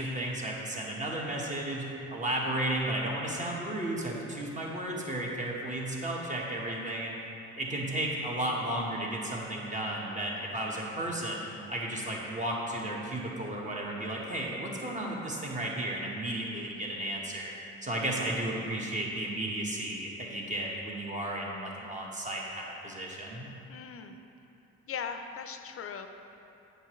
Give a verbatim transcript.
things, so I have to send another message elaborating, but I don't want to sound rude, so I have to choose my words very carefully and spell check everything. It can take a lot longer to get something done that if I was in person, I could just like walk to their cubicle or whatever and be like, hey, what's going on with this thing right here? And immediately get an answer. So I guess I do appreciate the immediacy that you get when you are in like an on-site kind of position. Mm, yeah, that's true.